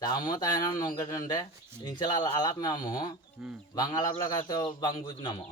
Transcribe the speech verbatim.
Tamu tahanan nongkrong deh, insya Allah alap me amu, bang alap lah kata bang bujna mo.